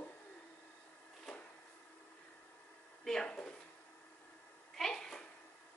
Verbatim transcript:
六。OK，